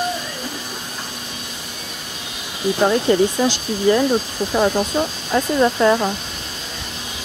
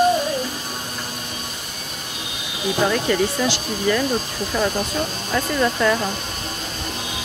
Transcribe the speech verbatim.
Il paraît qu'il y a des singes qui viennent, donc il faut faire attention à ses affaires.